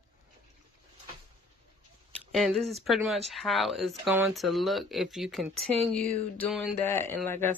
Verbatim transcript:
And this is pretty much how it's going to look if you continue doing that. And like I